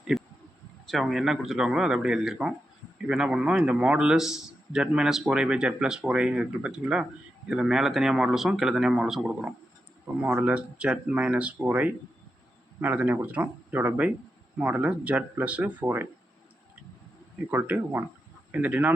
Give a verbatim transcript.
இப் சரி அவங்க என்ன கொடுத்துருக்காங்களோ அதை அப்படியே எழுதியிருக்கோம். இப்போ என்ன பண்ணோம், இந்த modulus z minus four I by jet plus four ஐன்னு இருக்குது பார்த்தீங்களா, இதில் மேலே தனியாக மாடுலஸும் கீழே தனியாக மாடுலஸும் கொடுக்குறோம். இப்போ மாடுலஸ் ஜெட் மைனஸ் ஃபோர் ஐ மேலே தனியாக கொடுத்துட்டோம் divide by modulus jet plus four I equal to one. இந்த டினாமினேட்டர்